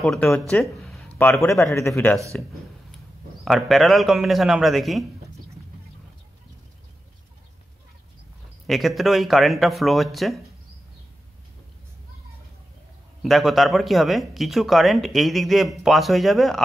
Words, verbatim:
করতে হচ্ছে, পার করে ব্যাটারিতে ফিরে আসছে। আর প্যারালাল কম্বিনেশানে আমরা দেখি এক্ষেত্রেও এই কারেন্টটা ফ্লো হচ্ছে। দেখো তারপর কি হবে, কিছু কারেন্ট এই দিক দিয়ে পাস হয়ে যাবে